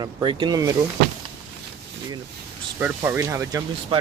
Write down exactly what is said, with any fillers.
Break in the middle. You're gonna spread apart. We're gonna have a jumping spider.